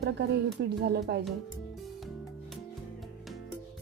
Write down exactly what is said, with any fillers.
प्रकारे हे पीठ झालं पाहिजे.